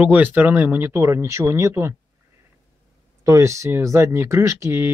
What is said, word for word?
другой стороны монитора ничего нету, то есть задние крышки